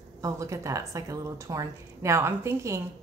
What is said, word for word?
Oh, look at that. It's like a little torn. Now I'm thinking